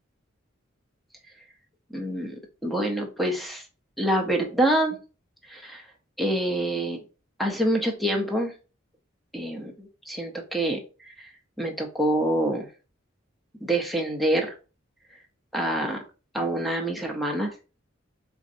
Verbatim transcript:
Mm, bueno, pues la verdad, eh, hace mucho tiempo em, siento que me tocó defender a, a una de mis hermanas.